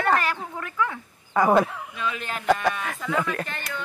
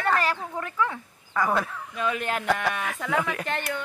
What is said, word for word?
Ay, akong kurikong. Ah, wala. Naulian na. Salamat kayo.